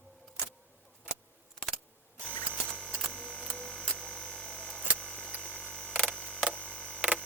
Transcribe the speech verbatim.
(no speech)